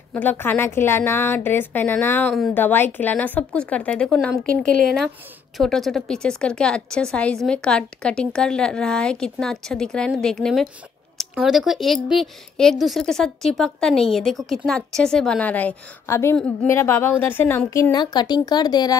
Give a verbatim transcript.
मतलब खाना खिलाना, ड्रेस पहनाना, दवाई खिलाना, सब कुछ करता है। देखो नमकीन के लिए ना छोटा छोटा पीसेस करके अच्छे साइज में काट कटिंग कर रहा है। कितना अच्छा दिख रहा है ना देखने में। और देखो एक भी एक दूसरे के साथ चिपकता नहीं है। देखो कितना अच्छे से बना रहा है। अभी मेरा बाबा उधर से नमकीन ना कटिंग कर दे रहा है।